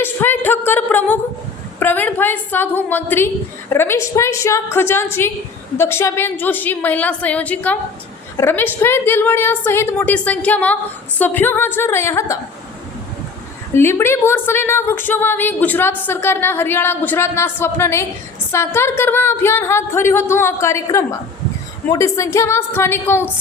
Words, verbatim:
રમેશભાઈ ઠક્કર પ્રમુખ, પ્રવીણભાઈ સાધુ મંત્રી, રમેશભાઈ શાહ ખજાનચી, દક્ષાબેન જોશી મહિલા સંયોજિકા, રમેશભાઈ દિલવાડિયા સહિત મોટી સંખ્યામાં સભ્યો હાજર રહ્યા હતા। લીંબડી બોરસલીના વૃક્ષો વાવી ગુજરાત સરકારના હરિયાળા ગુજરાતના સ્વપ્નને સાકાર કરવા અભિયાન હાથ ધર્યું હતું। આ કાર્યક્રમમાં મોટી સંખ્યામાં સ્થાનિકો